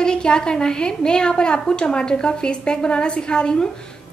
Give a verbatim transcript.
क्या करना है, मैं यहाँ पर आपको टमाटर का फेस पैक बनाना सिखा रही हूँ।